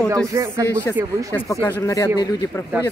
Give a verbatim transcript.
Вот уже, все, как бы, сейчас, все вышли, сейчас покажем, все, нарядные все, люди проходят.